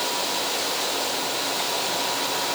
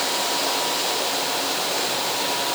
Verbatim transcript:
(no speech)